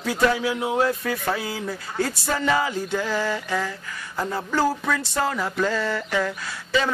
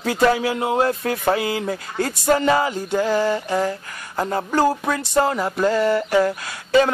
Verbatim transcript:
Every time you know where to find me, it's an holiday, and a blueprint sound I play.